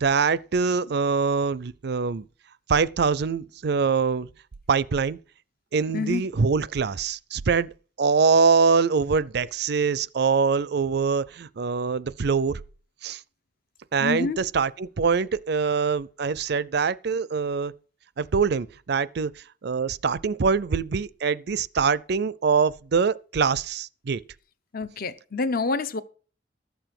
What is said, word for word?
that uh, uh, five thousand uh, pipeline in Mm-hmm. the whole class, spread all over desks, all over uh, the floor. And Mm-hmm. the starting point, uh, I've said that uh, I've told him that uh, uh, starting point will be at the starting of the class gate. Okay. Then no one is.